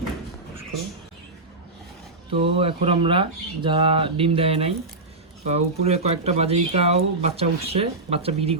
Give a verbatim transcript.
তো এখন আমরা যারা ডিম দেয় নাই উপরে কয়েকটা বাজিকাও বাচ্চা উঠছে, বাচ্চা বিক্রি